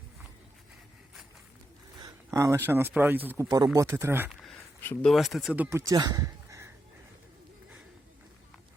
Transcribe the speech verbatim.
Але ще насправді тут купа роботи треба, щоб довести це до пуття.